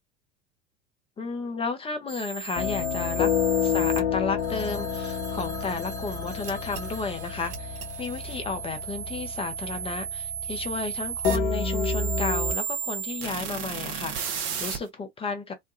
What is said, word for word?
อืมแล้วถ้าเมืองนะคะอยากจะรักษาอัตลักษณ์เดิมของแต่ละกลุ่มวัฒนธรรมด้วยนะคะมีวิธีออกแบบพื้นที่สาธารณะที่ช่วยทั้งคนในชุมชนเก่าแล้วก็คนที่ย้ายมาใหม่อะค่ะรู้สึกผูกพันกับ